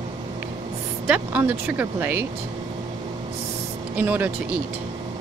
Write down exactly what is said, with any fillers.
Step on the trigger plate in order to eat.